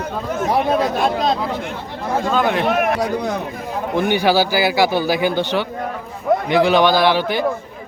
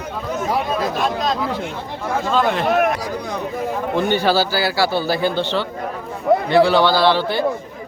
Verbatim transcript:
উনিশ হাজার টাকার কাতল দেখেন দর্শক মেঘলা বাজার আড়তে